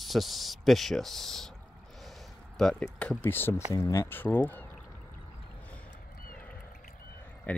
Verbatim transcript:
suspicious, but it could be something natural.